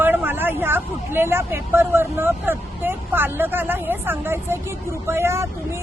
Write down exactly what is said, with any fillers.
पण मला ह्या फुटलेल्या पेपरवरनं प्रत्येक पालकाला हे सांगायचं की कृपया तुम्ही